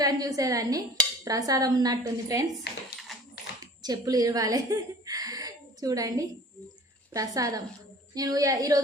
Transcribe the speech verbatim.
అని చూసేదాన్ని. ప్రసాదం ఉన్నట్టుంది ఫ్రెండ్స్, చెప్పులు ఇరవాలి. చూడండి ప్రసాదం. నేను ఈరోజు